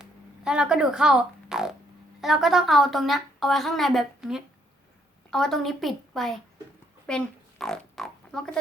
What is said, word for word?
แล้วเราก็ดูดเข้าแล้วเราก็ต้องเอาตรงเนี้ยเอาไว้ข้างในแบบนี้เอาไว้ตรงนี้ปิดไปเป็นมันก็จะ